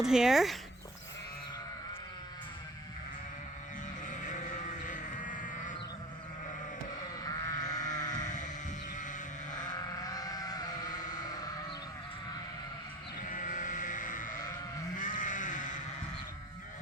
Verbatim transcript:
here.